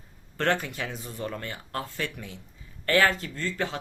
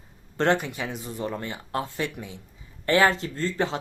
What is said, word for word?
Bırakın kendinizi zorlamayı, affetmeyin. Eğer ki büyük bir hata